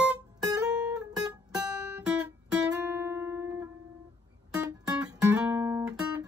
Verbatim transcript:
(no speech)